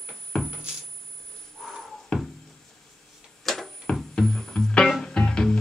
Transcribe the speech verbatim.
(no speech)